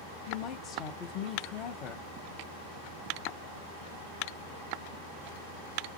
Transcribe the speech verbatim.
You might stop with me forever.